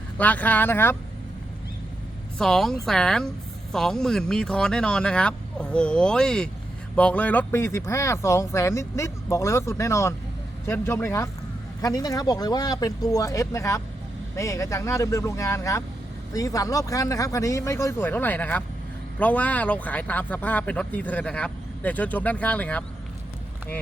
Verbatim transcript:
ราคานะครับสองแสนสองหมื่นมีทอนแน่นอนนะครับโอ้โหบอกเลยรถปีสิบห้า สองแสนนิดๆบอกเลยว่าสุดแน่นอนเชิญชมเลยครับคันนี้นะครับบอกเลยว่าเป็นตัว S นะครับนี่กระจังหน้าเดิมๆโรงงานครับสีสันรอบคันนะครับคันนี้ไม่ค่อยสวยเท่าไหร่นะครับเพราะว่าเราขายตามสภาพเป็นรถดีเทิร์นนะครับเดี๋ยวเชิญชมด้านข้างเลยครับ